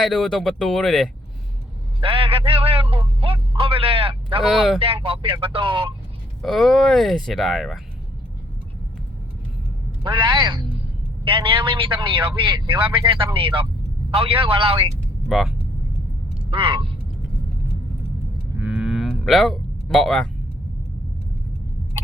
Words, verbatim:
ดูตรงประตูเลยดิเออกระทืบให้มันบุกปุ๊บเข้าไปเลยอ่ะแล้วก็แจ้งขอเปลี่ยนประตูโอ้ยเสียดายว่ะไม่ไรแกเนี้ยไม่มีตำหนิหรอกพี่ถือว่าไม่ใช่ตำหนิหรอกเขาเยอะกว่าเราอีกบ่อืมอืมแล้วเบาะอ่ะ